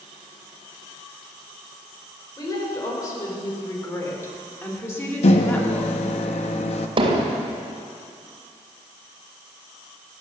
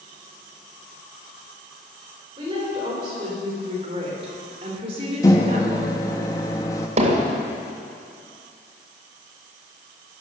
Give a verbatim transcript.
We left Oxford with regret and proceeded to Matlock.